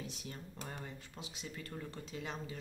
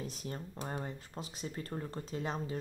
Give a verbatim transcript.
ici. Hein. Ouais, ouais, je pense que c'est plutôt le côté larme de